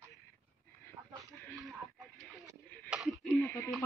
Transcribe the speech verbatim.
Ataupun atau gitu.